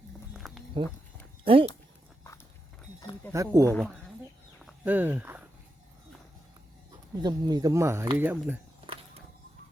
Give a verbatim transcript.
เอ้ยน่ากลัวว่ะเออมีแต่มีแต่หมาเยอะแยะหมดเลย